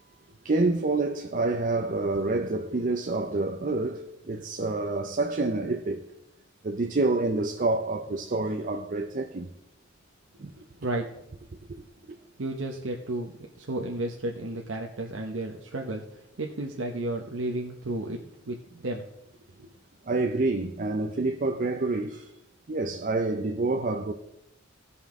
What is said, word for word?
Ken Follett, I have uh, read The Pillars of the Earth. It's uh, such an epic. The detail and the scope of the story are breathtaking. Right, you just get to so invested in the characters and their struggles. It feels like you're living through it with them. I agree. And Philippa Gregory, yes, I devour her book.